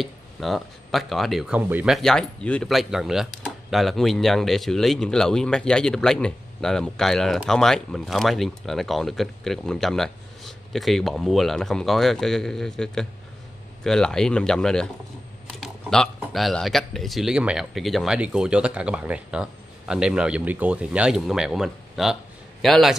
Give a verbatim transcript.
Đó, tất cả đều không bị mát giấy dưới duplex lần nữa. Đây là nguyên nhân để xử lý những cái lỗi mát giấy dưới duplex này. Đây là một cây là tháo máy, mình tháo máy riêng là nó còn được cái cái cục năm trăm này. Trước khi bọn mua là nó không có cái cái cái cái, cái, cái lãi năm trăm đó nữa. Đó, đây là cách để xử lý cái mèo trên cái dòng máy Rico cho tất cả các bạn này. Đó, anh em nào dùng Rico thì nhớ dùng cái mèo của mình. Đó, nhớ like